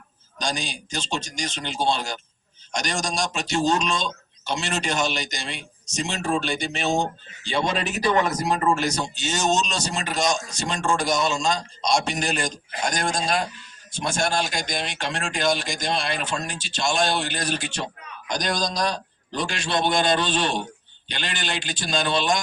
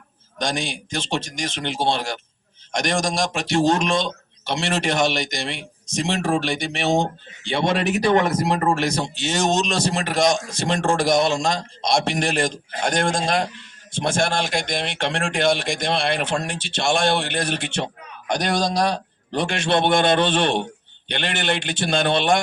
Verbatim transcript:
దాన్ని తీసుకొచ్చింది సునీల్ కుమార్ గారు. అదేవిధంగా ప్రతి ఊర్లో కమ్యూనిటీ హాల్ అయితేమి, సిమెంట్ రోడ్లు అయితే మేము ఎవరు అడిగితే వాళ్ళకి సిమెంట్ రోడ్లు వేసాం. ఏ ఊర్లో సిమెంట్ కా సిమెంట్ రోడ్డు కావాలన్నా ఆపిందే లేదు. అదేవిధంగా శ్మశానాలకైతే ఏమి, కమ్యూనిటీ హాల్కైతే ఏమి ఆయన ఫండ్ నుంచి చాలా విలేజ్లకు ఇచ్చాం. అదేవిధంగా లోకేష్ బాబు గారు ఆ రోజు ఎల్ఈడి లైట్లు ఇచ్చిన దానివల్ల